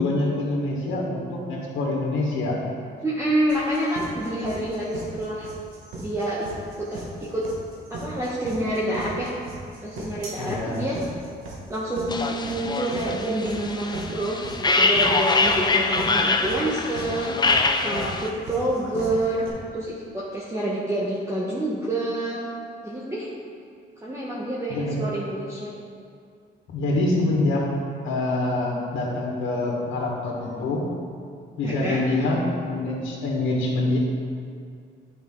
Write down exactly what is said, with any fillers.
banyak Indonesia untuk ekspor Indonesia. Mm-mm, makanya kan diadain lagi setelah dia ikut ikut apa hasilnya Rida Arab ya, hasilnya Rida Arab dia langsung muncul kayak gini gitu, ikut blogger, terus ikut podcastnya Raditya Dika juga, banyak deh, karena emang dia banyak explore Indonesia. Jadi semenjak uh, datang ke Arab Talk itu bisa dibilang engagement